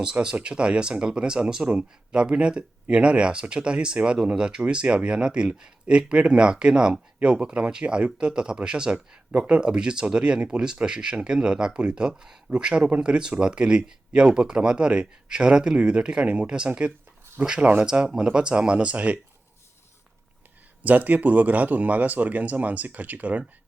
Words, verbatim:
संस्कार स्वच्छता या संकल्पनेस अनुसरून राबविण्यात येणाऱ्या स्वच्छता ही सेवा दोन हजार चोवीस या अभियानातील एक पेड माँ के नाम या उपक्रमाची आयुक्त तथा प्रशासक डॉक्टर अभिजित चौधरी यांनी पोलीस प्रशिक्षण केंद्र नागपूर इथं वृक्षारोपण करीत सुरुवात केली। या उपक्रमाद्वारे शहरातील विविध ठिकाणी मोठ्या संख्येत वृक्ष लावण्याचा मनपाचा मानस आहे। जातीय पूर्वग्रहातून मागासवर्गीयांचं मानसिक खच्चीकरण